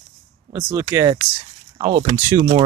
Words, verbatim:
let's look at, I'll open two more